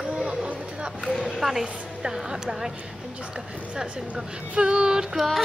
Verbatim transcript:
go over to that Fanny start, right, and just go, start singing, go, food club.